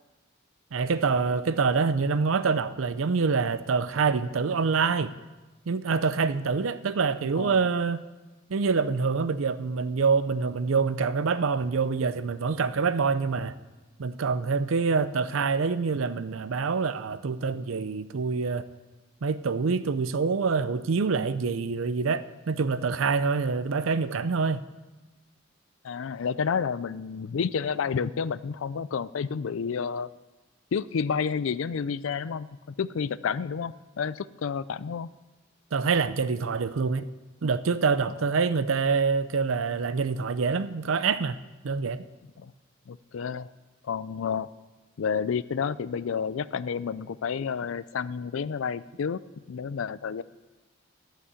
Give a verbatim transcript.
À, cái tờ cái tờ đó hình như năm ngoái tao đọc là giống như là tờ khai điện tử online, giống à, tờ khai điện tử đó, tức là kiểu ờ, giống như là bình thường á, bây giờ mình vô bình thường mình vô mình cầm cái passport mình vô, bây giờ thì mình vẫn cầm cái passport nhưng mà mình cần thêm cái ờ, tờ khai đó, giống như là mình ờ, báo là ờ, tôi tên gì, tôi ờ, mấy tuổi, tôi số ờ, hộ chiếu là cái gì rồi gì đó, nói chung là tờ khai thôi, ờ, báo cáo nhập cảnh thôi. À là cái đó là mình viết trên máy bay được chứ mình cũng không có cần phải chuẩn bị ờ, trước khi bay hay gì giống như visa đúng không? Còn trước khi nhập cảnh thì đúng không? Ê, xuất ờ, cảnh đúng không? Tao thấy làm trên điện thoại được luôn ấy, đợt trước tao đọc tao thấy người ta kêu là làm trên điện thoại dễ lắm, có app nè, đơn giản. Ok. Còn ờ, về đi cái đó thì bây giờ chắc anh em mình cũng phải ờ, săn vé máy bay trước nếu mà thời gian